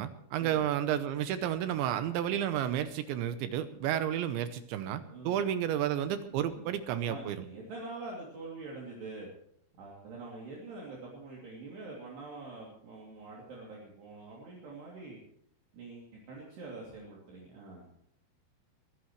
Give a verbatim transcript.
அங்க அந்த விஷயத்த வந்து நம்ம அந்த வழியில நம்ம முயற்சிக்க நிறுத்திட்டு, வேற வழியில முயற்சிச்சோம்னா, ம். தோல்விங்கிறது வர்றது வந்து ஒரு படி கம்மியா அது போயிரும். எதனால அது தோல்வி அடைஞ்சது? அத நம்ம என்ன அங்க தப்பு பண்ணிட்டோம்? இனிமே அத பண்ணாம ம அடுத்த நடைக்கு போணும். அப்படின்ற மாரி நீங்க கணிச்சு அத செயல்படுத்துறீங்க. ஆ.